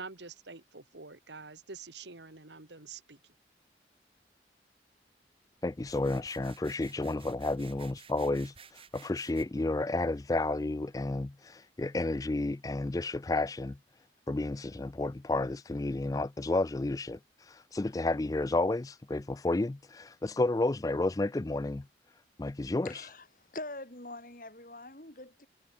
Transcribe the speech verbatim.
I'm just thankful for it, guys. This is Sharon, and I'm done speaking. Thank you so much, Sharon. Appreciate you. Wonderful to have you in the room as always. Appreciate your added value and your energy and just your passion for being such an important part of this community, and all, as well as your leadership. So good to have you here as always. Grateful for you. Let's go to Rosemary. Rosemary, good morning. Mike is yours. Good morning, everyone. Good to